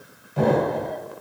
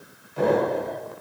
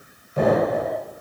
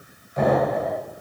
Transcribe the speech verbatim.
(no speech)